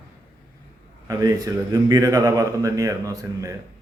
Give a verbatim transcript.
അഭിനയിച്ചുള്ളത്. ഗംഭീര കഥാപാത്രം തന്നെയായിരുന്നു ആ സിനിമയിൽ.